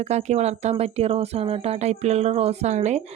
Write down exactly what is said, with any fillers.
കാക്കി വളർത്താൻ പറ്റിയ റോസാണ് കേട്ടോ. ആ ടൈപ്പിലുള്ള റോസാണ്.